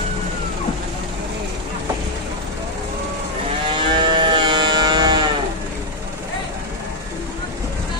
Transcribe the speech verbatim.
(no speech)